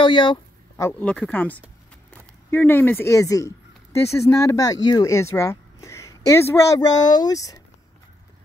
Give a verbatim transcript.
Yo-yo. Oh, look who comes. Your name is Izzy. This is not about you, Isra. Isra Rose.